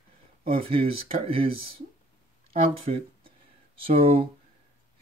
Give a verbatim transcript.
of his his outfit. So